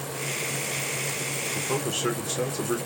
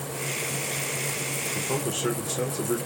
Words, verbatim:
The pump is circumstances